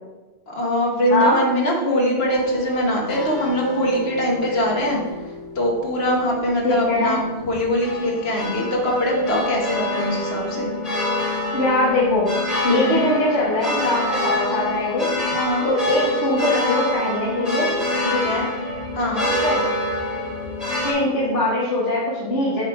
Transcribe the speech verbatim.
अ, वृंदावन में हाँ। ना होली बड़े अच्छे से मनाते हैं, तो हम लोग होली के टाइम पे जा रहे हैं। तो पूरा वहां पे मतलब ठीक अपना है होली वोली खेल के आएंगे। तो कपड़े बताओ कैसे होंगे उस हिसाब से। यार देखो, एक ही दिन के चल रहे हैं, शाम तक वापस आ जाएंगे। हाँ। तो एक सूट रख लो पहनने के लिए। ठीक है। हाँ हाँ। ठीक है। कि इनकेस बारिश हो जाए, कुछ भीज